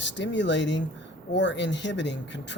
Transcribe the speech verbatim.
stimulating or inhibiting contraction.